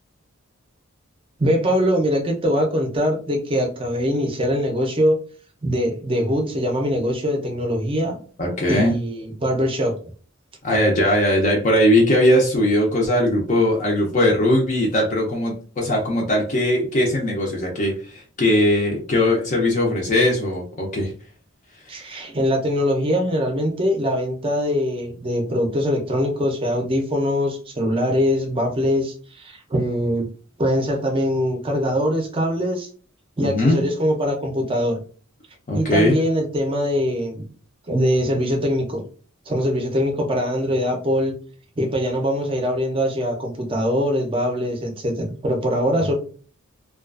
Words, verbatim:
Ve, Pablo, mira que te voy a contar de que acabé de iniciar el negocio de, de Hood, se llama mi negocio de tecnología Ok. y barbershop. Ay, allá, ay, allá. Y por ahí vi que habías subido cosas al grupo, al grupo de rugby y tal, pero como, o sea, como tal, ¿qué, qué es el negocio? O sea, ¿qué, qué, qué servicio ofreces o, o qué? En la tecnología, generalmente, la venta de, de productos electrónicos, sea audífonos, celulares, baffles, eh, pueden ser también cargadores, cables y Ujú. accesorios como para computador. Y Ok. también el tema de, de servicio técnico. Somos servicio técnico para Android, Apple, y pues ya nos vamos a ir abriendo hacia computadores, tablets, etcétera. Pero por ahora, eso.